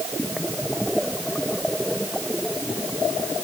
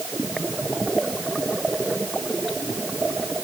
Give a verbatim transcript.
(no speech)